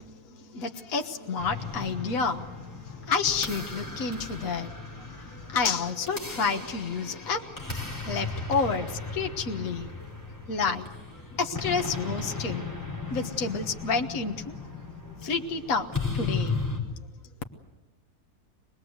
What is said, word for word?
That's a smart idea. I should look into that. I also try to use up leftovers creatively, like yesterday's roasted vegetables went into frittata today.